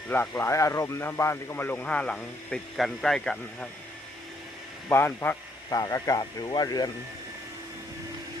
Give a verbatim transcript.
หลากหลายอารมณ์นะบ้านที่ก็มาลงห้าหลังติดกันใกล้กันนะครับบ้านพักตากอากาศหรือว่าเรือน